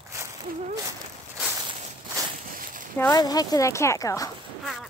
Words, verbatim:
Mm-hmm. Now where the heck did that cat go?